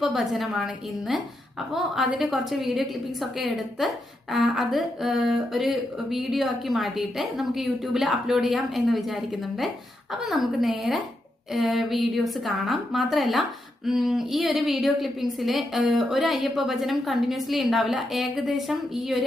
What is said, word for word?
പുഷ്പഭജനമാണ് ഇന്ന്. അപ്പോൾ അതിൻ്റെ കുറച്ച് വീഡിയോ ക്ലിപ്പിംഗ്സ് ഒക്കെ എടുത്ത് അത് ഒരു വീഡിയോ ആക്കി മാറ്റിയിട്ട് നമുക്ക് യൂട്യൂബിൽ അപ്ലോഡ് ചെയ്യാം എന്ന് വിചാരിക്കുന്നുണ്ട്. അപ്പോൾ നമുക്ക് നേരെ വീഡിയോസ് കാണാം. മാത്രമല്ല ഈ ഒരു വീഡിയോ ക്ലിപ്പിംഗ്സിൽ ഒരു അയ്യപ്പ ഭജനം കണ്ടിന്യൂസ്ലി ഉണ്ടാവില്ല. ഏകദേശം ഈ ഒരു